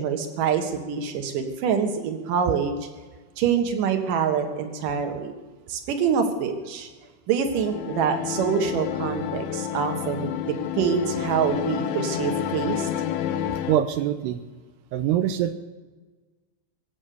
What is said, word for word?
enjoy spicy dishes with friends in college changed my palate entirely. Speaking of which, do you think that social context often dictates how we perceive taste? Oh, absolutely. I've noticed that